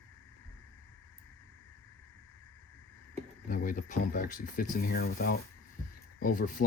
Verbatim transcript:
That way the pump actually fits in here without overflowing.